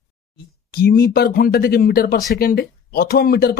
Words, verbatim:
কিমি পার ঘন্টা থেকে মিটার পার সেকেন্ডে অথবা মিটার